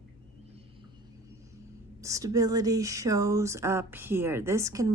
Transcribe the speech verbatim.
Stability shows up here. This can